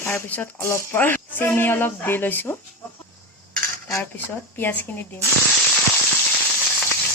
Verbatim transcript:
তাৰপিছত অলপ চেনি অলপ দি লৈছোঁ তাৰপিছত পিঁয়াজখিনি দিম